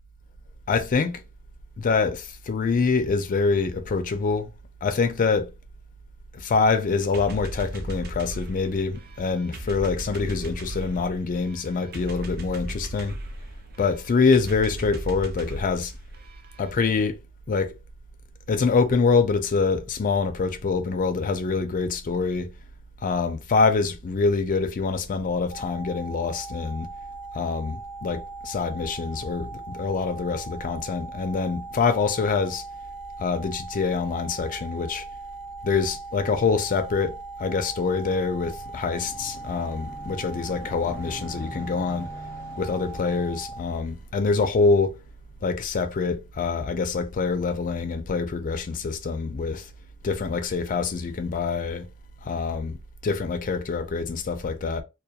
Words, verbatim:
I think that three is very approachable. I think that five is a lot more technically impressive, maybe, and for like somebody who's interested in modern games, it might be a little bit more interesting. But three is very straightforward. Like it has a pretty like it's an open world, but it's a small and approachable open world. It has a really great story. Um, five is really good if you want to spend a lot of time getting lost in um, like side missions or, or a lot of the rest of the content. And then five also has uh, the G T A Online section, which there's like a whole separate, I guess, story there with heists, um, which are these like co-op missions that you can go on with other players. Um, and there's a whole like separate, uh, I guess, like player leveling and player progression system with different like safe houses you can buy, um, different like character upgrades and stuff like that.